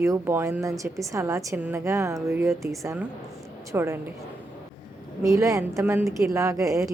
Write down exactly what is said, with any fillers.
View బాగుందని చెప్పేసి అలా చిన్నగా వీడియో తీశాను, చూడండి. మీలో ఎంతమందికి ఇలాగ